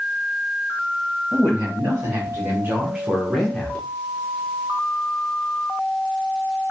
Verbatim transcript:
I wouldn't have nothing happen to them jars for a red apple.